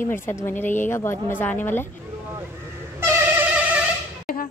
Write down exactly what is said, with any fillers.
मेरे साथ बने रहिएगा, बहुत मज़ा आने वाला है।